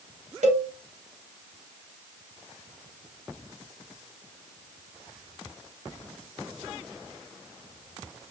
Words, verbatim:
(no speech)